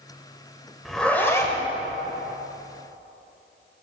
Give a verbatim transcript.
(no speech)